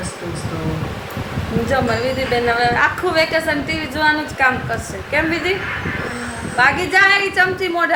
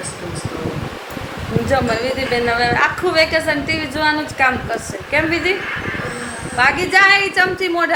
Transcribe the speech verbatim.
હું જો વિધિબેન હવે આખું વેકેશન ટીવી જોવાનું જ કામ કરશે. કેમ વિધિ? ભાગી જાય ચમચી મોઢા